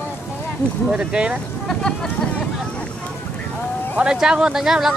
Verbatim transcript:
Thôi được kia đó. Ở đây cháu con, nhá.